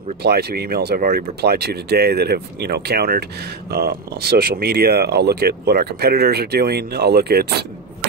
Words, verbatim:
reply to emails I've already replied to today that have, you know, countered uh, on social media. I'll look at what our competitors are doing. I'll look at